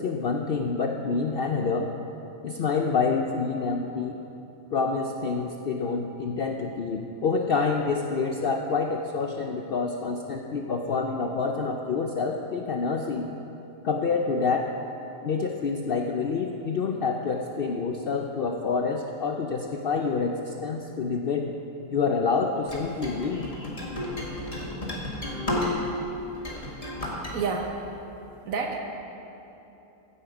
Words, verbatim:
Say one thing but mean another. Smile while feeling empty. Promise things they don't intend to keep. Over time, this creates a quiet exhaustion because constantly performing a version of yourself takes energy. Compared to that, nature feels like relief. You don't have to explain yourself to a forest or to justify your existence to the wind. You are allowed to simply be. Yeah, that